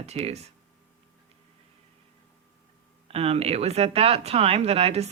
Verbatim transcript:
tattoos. Um, it was at that time that I decided